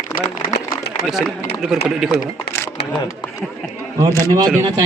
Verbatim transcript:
और धन्यवाद देना